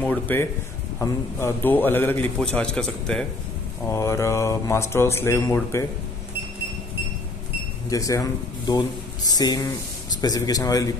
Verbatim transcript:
mode पे हम दो अलग अलग लिपो चार्ज कर सकते हैं और मास्टर और स्लेव मोड पे जैसे हम दो सेम स्पेसिफिकेशन वाले लिपो